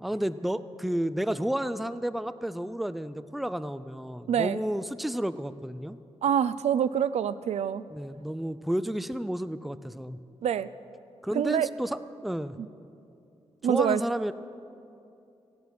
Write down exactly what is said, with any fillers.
아 근데 너 그 내가 좋아하는 상대방 앞에서 울어야 되는데 콜라가 나오면 네. 너무 수치스러울 것 같거든요. 아, 저도 그럴 것 같아요. 네, 너무 보여주기 싫은 모습일 것 같아서. 네. 그런데 근데... 또 사, 네. 좋아하는 사람이